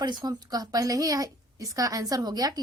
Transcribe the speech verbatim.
पर इसको हम पहले ही इसका आंसर हो गया कि